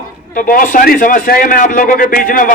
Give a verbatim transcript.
तो बहुत सारी समस्याएं मैं आप लोगों के बीच में